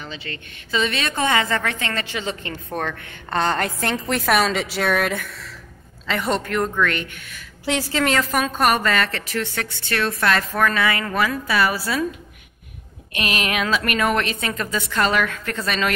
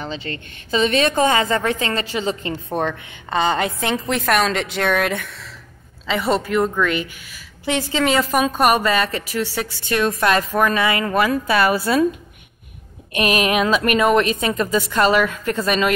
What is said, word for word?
technology. So the vehicle has everything that you're looking for. Uh, I think we found it, Jared. I hope you agree. Please give me a phone call back at two six two, five four nine, one thousand and let me know what you think of this color, because I know you